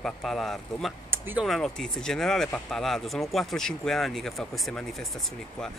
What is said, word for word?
Pappalardo, ma vi do una notizia, generale Pappalardo, sono quattro cinque anni che fa queste manifestazioni qua,